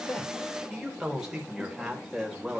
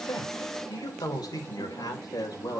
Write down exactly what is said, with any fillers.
Yes, can you fellows think in your hat as well